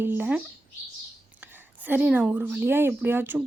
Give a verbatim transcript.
இல்லை. சரி, நான் ஒரு வழியாக எப்படியாச்சும்